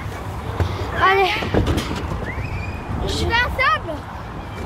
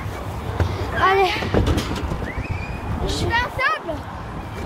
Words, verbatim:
Allez. Je fais un sable.